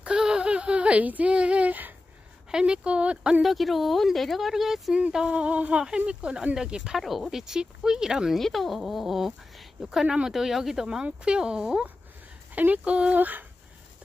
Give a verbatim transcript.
가 이제 할미꽃 언덕 위로 내려가겠습니다. 할미꽃 언덕이 바로 우리 집 위랍니다. 육화나무도 여기도 많고요. 할미꽃